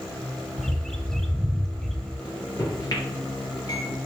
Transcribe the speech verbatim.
(no speech)